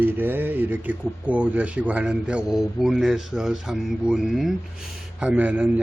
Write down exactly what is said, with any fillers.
이래 이렇게 굽고 오자시고 하는데 오 분에서 삼 분 하면은